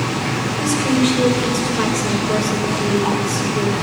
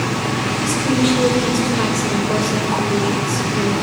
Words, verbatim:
Screenshot is maximum percent